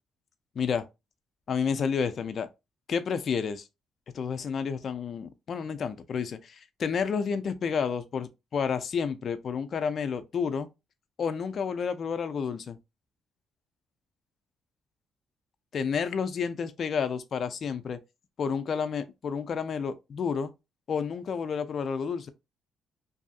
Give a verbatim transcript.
Mira, a mí me salió esta, mira. ¿Qué prefieres? Estos dos escenarios están, bueno, no hay tanto, pero dice, tener los dientes pegados por, para siempre por un caramelo duro o nunca volver a probar algo dulce. Tener los dientes pegados para siempre por un calame- por un caramelo duro o nunca volver a probar algo dulce.